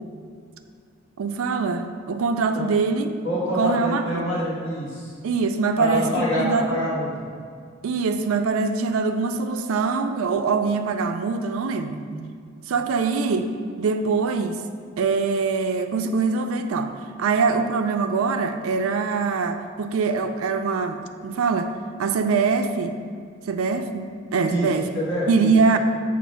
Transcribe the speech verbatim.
O Fala, o contrato dele com o Real contrato dele com o Real Madrid. Madrid. Isso. Isso, mas Para parece que ia pagar, para dar. pagar a multa. Isso, mas parece que tinha dado alguma solução, ou alguém ia pagar a multa, não lembro. Só que aí, depois, é, conseguiu resolver e tal. Aí a- o problema agora era, porque era uma, como fala? A C B F, C B F? É, Isso, C B F, queria